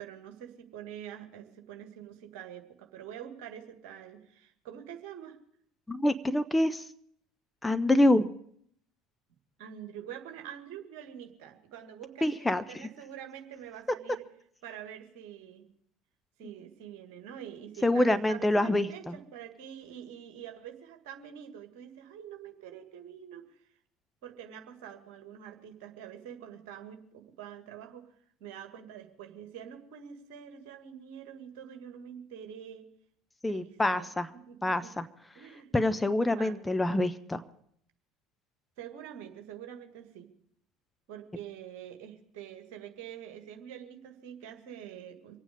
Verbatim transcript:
pero no sé si pone, a- si pone así música de época, pero voy a buscar ese tal. ¿Cómo es que se llama? Ay, creo que es Andrew. Andrew. Voy a poner Andrew violinista. Y cuando busque así en Fíjate. internet seguramente me va a salir para ver si, si, si viene, ¿no? Y, y si está, si está, Seguramente lo has sí, de hecho, visto. es por aquí y, y, y a veces hasta han venido y tú dices, ay, no me enteré que vino. Porque me ha pasado con algunos artistas que a veces cuando estaba muy ocupada en el trabajo me daba cuenta después y decía, no puede ser, ya vinieron y todo, yo no me enteré. Sí, Triste. pasa, pasa. Pero Bueno, seguramente lo has visto. seguramente, seguramente sí. Porque este, se ve que si es un violinista así que hace